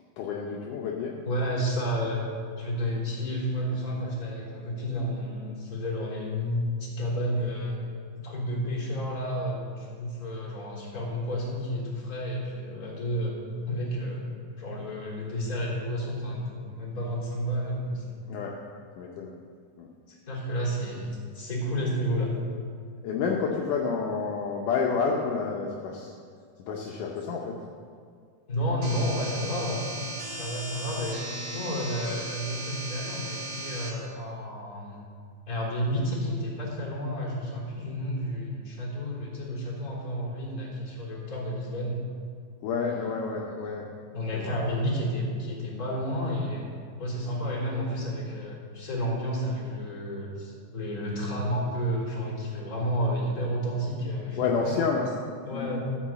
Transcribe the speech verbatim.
Pour rien du tout, on va dire. Ouais, ça, euh, tu vois, dans les petits, moi, je me souviens quand j'étais avec ma copine, là, on se faisait genre des mini petites cabanes, euh, trucs de pêcheurs, là, euh, où tu bouffes, euh, genre un super bon poisson qui est tout frais, et puis euh, à deux, euh, avec, euh, genre le, le dessert et le poisson, enfin, pour même pas vingt-cinq balles, donc c'est Ouais, tu m'étonnes. Mm. c'est clair que là, c'est, c'est cool à ce niveau-là. Et même quand tu vas dans Buy Run, là, c'est pas, c'est pas si cher que ça en fait. Non, non, non, ouais, ça va, hein. Ça va, ça va. Bah, nous, euh, la, la dernière fois que j'étais allé, on avait pris euh, un Airbnb, tu sais, qui était pas très loin. Je me souviens plus du nom du, du château, le, tu sais, le château un peu en ruine, là, qui est sur les hauteurs de Lisbonne. Ouais, ouais, Euh, ouais, ouais, on je avait fait un vois. Airbnb qui était, qui était pas loin et ouais, c'est sympa. Et même en plus, avec, euh, tu sais, l'ambiance avec le, le, le tram un peu, enfin, qui fait vraiment euh, hyper authentique. euh, je sais Ouais, pas. l'ancien, là. Mm. Ouais,